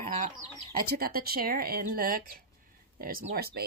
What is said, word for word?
Uh, I took out the chair and look, there's more space.